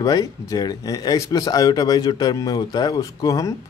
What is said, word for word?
by Z, x plus iota by जो term में होता है उसको हम